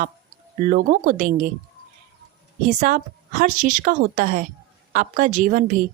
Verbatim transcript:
आप लोगों को देंगे। हिसाब हर चीज़ का होता है, आपका जीवन भी